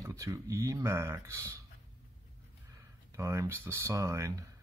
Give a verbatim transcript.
equal to E max times the sine